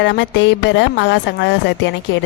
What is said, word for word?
தேய்பிறை மகா சங்கடகர சதுர்த்தி அன்னைக்கு